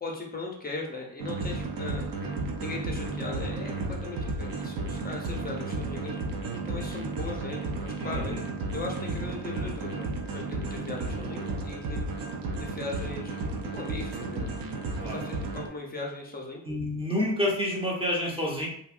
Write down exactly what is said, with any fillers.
Pode ir para onde queres, né, e não tens, hã, ninguém te chateado, é é completamente diferente. Isso os caras ser chateados sem ninguém, também são boas, né, mas claramente, eu acho que tem que haver um equilíbrio das duas, né, não tem que ter piadas com amigos e tem que ter viagens com amigos, por exemplo. Já Claro. fizeste alguma viagem sozinho? Nunca fiz uma viagem sozinho.